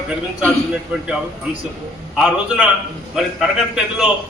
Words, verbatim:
గర్వించాల్సినటువంటి అంశం. ఆ రోజున మరి తరగతి గదిలో